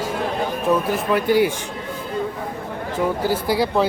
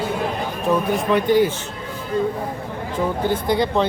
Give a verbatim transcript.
চৌত্রিশ পঁয়ত্রিশ চৌত্রিশ থেকে পঁয়ত্রিশ